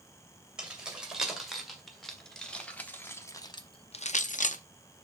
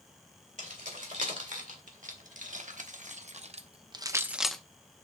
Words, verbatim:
(no speech)